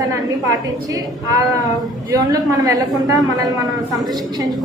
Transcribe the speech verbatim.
అన్ని పాటించి ఆ జోన్లోకి మనం వెళ్లకుండా మనల్ని మనం సంరక్షించుకో